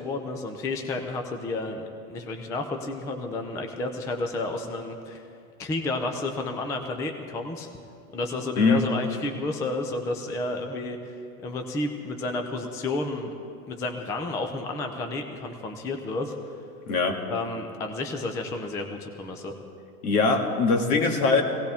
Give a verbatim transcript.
geworden ist und Fähigkeiten hatte, die er nicht wirklich nachvollziehen konnte. Und dann erklärt sich halt, dass er aus einer Kriegerrasse von einem anderen Planeten kommt und dass das Universum mhm. eigentlich viel größer ist und dass er irgendwie im Prinzip mit seiner Position, mit seinem Rang auf einem anderen Planeten konfrontiert wird. Ja. Ähm, an sich ist das ja schon eine sehr gute Prämisse. Ja, und das Ding ist halt,